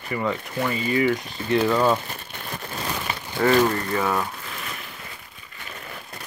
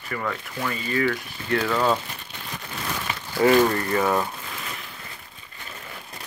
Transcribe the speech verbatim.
Took me like twenty years just to get it off. There we go.